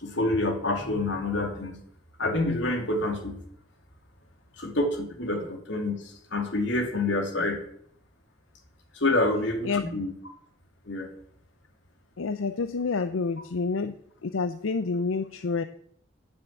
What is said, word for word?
to follow their passion and other things. I think it's very important to to talk to people that have done it and to hear from their side so that we'll be able Yeah, to, yeah. yes, I totally agree with you. You know, it has been the new trend